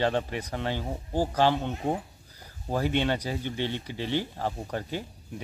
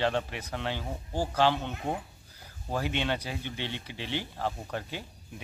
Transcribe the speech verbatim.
ज़्यादा प्रेशर नहीं हो, वो काम उनको वही देना चाहिए जो डेली के डेली आपको करके